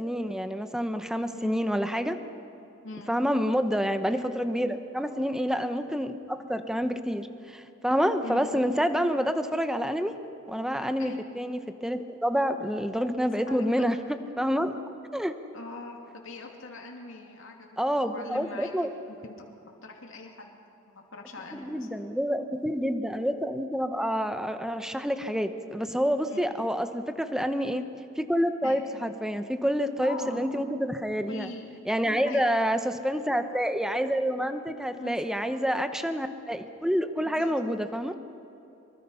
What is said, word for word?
سنين يعني مثلا من خمس سنين ولا حاجة، مم. فاهمة؟ مدة يعني بقالي فترة كبيرة. خمس سنين ايه، لا ممكن اكتر كمان بكتير، فاهمة؟ فبس من ساعة بقى ما بدأت اتفرج على انمي، وانا بقى انمي في التاني في التالت في الرابع لدرجة ان انا بقيت مدمنة. فاهمة؟ اه طب ايه اكتر انمي عجبك اه او علم بص بقيت معاكي ممكن تقترحيه لاي حد ما اتفرجش على كتير انمي جدا، مثلا؟ لا، كتير جدا. انا لسه ممكن ابقى ارشح لك حاجات، بس هو بصي، مم. هو اصل الفكره في الانمي ايه، في كل التايبس حرفيا، في كل التايبس اللي انت اه ممكن تتخيليها. يعني دي حقيقة. عايزه سسبنس هتلاقي، عايزه رومانتك هتلاقي، عايزه اكشن هتلاقي، كل كل حاجه موجوده، فاهمه؟